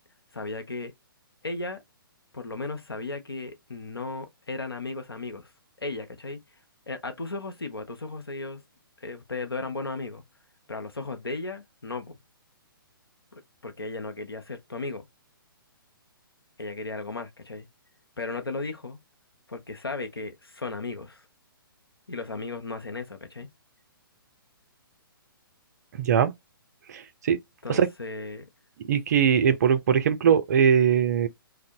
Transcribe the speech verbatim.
Sabía que ella, por lo menos sabía que no eran amigos amigos. Ella, ¿cachai? A tus ojos sí, pues a tus ojos ellos, eh, ustedes dos eran buenos amigos. Pero a los ojos de ella, no, pues. Porque ella no quería ser tu amigo. Ella quería algo más, ¿cachai? Pero no te lo dijo porque sabe que son amigos. Y los amigos no hacen eso, ¿cachai? Ya. Sí. O sea, Entonces, y que, eh, por, por ejemplo, eh,